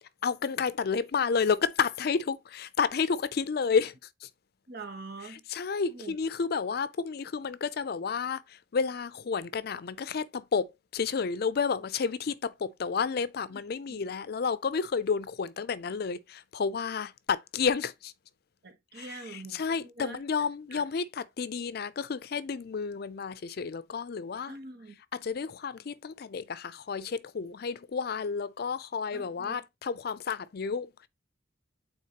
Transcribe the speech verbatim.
เอากรรไกรตัดเล็บมาเลยแล้วก็ตัดให้ทุกตัดให้ทุกอาทิตย์เลยหรอใช่ทีนี้คือแบบว่าพวกนี้คือมันก็จะแบบว่าเวลาข่วนกันอะมันก็แค่ตะปบเฉยๆเราไม่แบบว่าใช้วิธีตะปบแต่ว่าเล็บอะมันไม่มีแล้วแล้วเราก็ไม่เคยโดนข่วนตั้งแต่นั้นเลยเพราะว่าตัดเกลี้ยงตัดเกลี้ยงใช่แต่มันยอมยอมให้ตัดดีๆนะก็คือแค่ดึงมือมันมาเฉยๆแล้วก็หรือว่าอาจจะด้วยความที่ตั้งแต่เด็กอะค่ะคอยเช็ดหูให้ทุกวันแล้วก็คอยแบบว่าทำความสะอาดนิ้ว